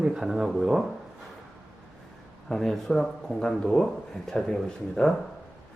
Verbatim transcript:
가능하고요. 안에 수납 공간도 잘 되어 있습니다.